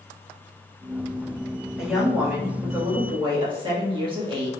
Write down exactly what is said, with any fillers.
A young woman with a little boy of seven years of age